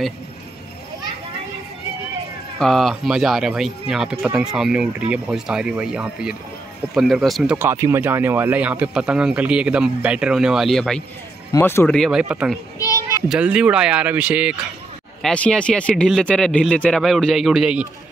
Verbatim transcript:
मज़ा आ रहा है भाई। यहाँ पे पतंग सामने उड़ रही है बहुत सारी भाई। यहाँ पे ये देखो पंद्रह अगस्त में तो काफ़ी मज़ा आने वाला है। यहाँ पे पतंग अंकल की एकदम बेटर होने वाली है भाई। मस्त उड़ रही है भाई पतंग। जल्दी उड़ा यार अभिषेक, ऐसी ऐसी ऐसी ढील देते रहे ढील देते रहे भाई, उड़ जाएगी उड़ जाएगी।